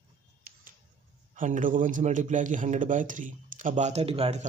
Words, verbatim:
Hundred को one से multiply किया, हंड्रेड बाई थ्री। अब आता है डिवाइड का